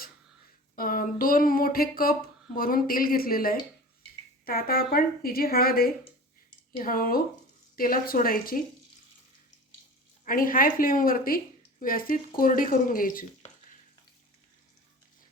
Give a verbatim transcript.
दोन मोठे कप भरून तेल घेतलेलं आहे. तर आता आपण ही जी हळद आहे ही हळूहळू तेलात सोडायची आणि हाय फ्लेमवरती व्यवस्थित कोरडी करून घ्यायची.